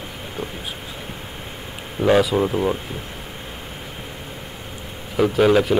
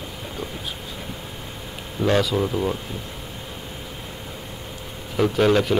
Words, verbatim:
last वाला तो बाकी चलते हैं इलेक्शन